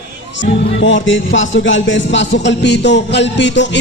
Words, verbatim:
Fortin, paso Galvez, paso Calpito, Calpito